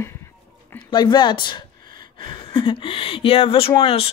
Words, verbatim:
Like that. Yeah, this one is